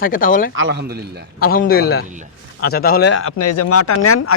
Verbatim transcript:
থাকে তাহলে? আলহামদুলিল্লাহ আলহামদুলিল্লাহ। আচ্ছা তাহলে আপনি এই যে মাটা নেন,